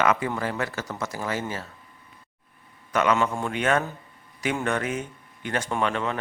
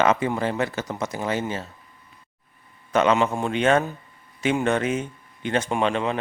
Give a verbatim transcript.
api merembet ke tempat yang lainnya. Tak lama kemudian, tim dari Dinas Pemadaman